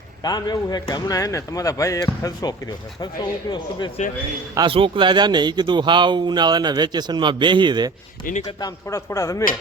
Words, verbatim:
કામ એવું છે કે હમણાં હે ને તમારા ભાઈ એક ખર્ચો કર્યો છે. ખર્ચો હું કયો ખબર છે, આ છોકરા રહ્યા ને એ કીધું હાવ ઉનાળાના વેકેશનમાં બેસી રહે એની કરતાં આમ થોડા થોડા રમે